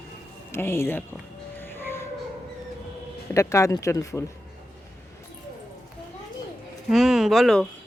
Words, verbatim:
এই দেখো, এটা কাঞ্চন ফুল। হুম বলো।